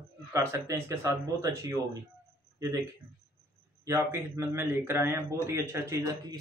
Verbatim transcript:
कर सकते हैं इसके साथ, बहुत अच्छी होगी। ये देखें, ये आपकी खिदमत में लेकर आए हैं, बहुत ही अच्छा चीज़ है कि